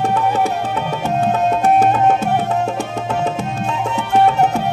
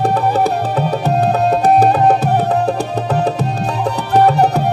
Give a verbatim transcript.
(no speech)